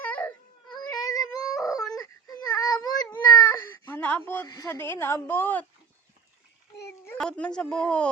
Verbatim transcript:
Naabot na. Ah, naabot. Sa diin, naabot. Naabot man sa buhok.